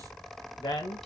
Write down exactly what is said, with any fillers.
Then